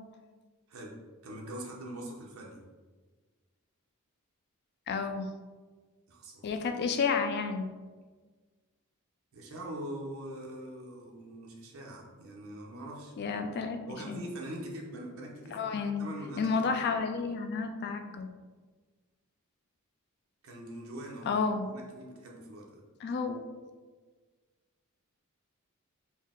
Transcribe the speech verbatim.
حلو، كان متجوز حد من الوسط الفني. أو يا هي خسارة. كانت إشاعة يعني. إشاعة و- ومش إشاعة يعني، ما أعرفش. هي طلعت هو كان إشاعة. في فنانين كتير، بنات بنات كتير اه يعني عملوا الحاجات الموضوع دي. حواليه علامات تعجب. كان دون جوان هو اللي اه بنات كتير بتحبه في الوقت ده. هو